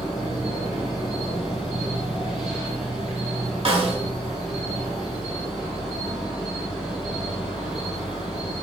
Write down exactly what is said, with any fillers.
(no speech)